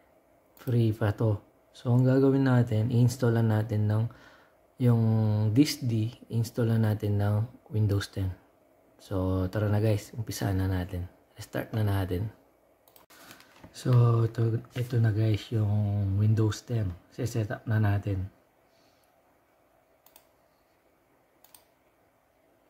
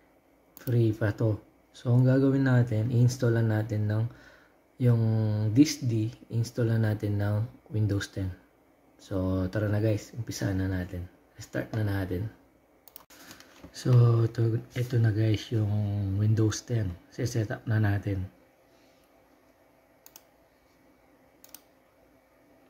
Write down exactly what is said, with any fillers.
free pa to. So ang gagawin natin, i-install lang natin ng yung dist-d, install lang natin ng Windows ten. So tara na guys, umpisa na natin. Start na natin. So ito, ito na guys yung Windows ten. Set up na natin.